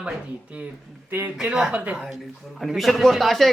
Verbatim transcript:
माहिती ते ते तेल वापरते. आणि विशेष गोष्ट अशा